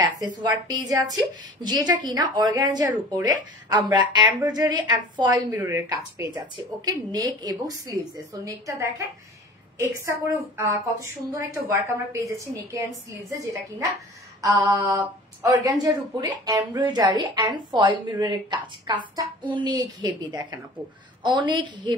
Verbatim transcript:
Assess work পেয়ে যাচ্ছি, যেটা কিনা অর্গানজার উপরে আমরা এমব্রয়ডারি এন্ড ফয়েল মিররের কাজ পেয়ে যাচ্ছি। ওকে, নেক এবং স্লিভস এ। সো নেকটা দেখেন এক্সট্রা করে কত সুন্দর একটা ওয়ার্ক আমরা পেয়ে যাচ্ছি নেকে এন্ড স্লিভস এ, যেটা কিনা আহ অর্গানজার উপরে এমব্রয়ডারি এন্ড ফয়েল মিররের কাজ। কাজটা অনেক হেভি, দেখেন আপু, অনেক হেভি।